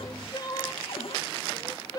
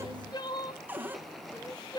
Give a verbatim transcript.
(no speech)